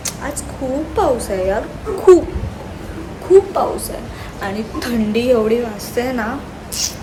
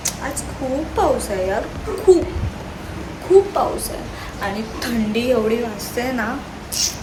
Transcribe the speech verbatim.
आज खूप पाऊस आहे यार, खूप खूप पाऊस आहे आणि थंडी एवढी वाजते ना,